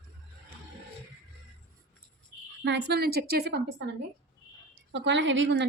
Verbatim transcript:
Maximum నేను check చేసి పంపిస్తానండి. ఒకవేళ హెవీగా ఉందంటే